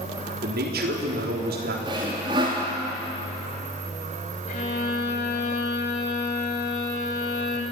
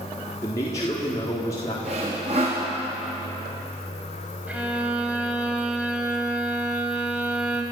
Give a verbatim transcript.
The nature of the metal was down.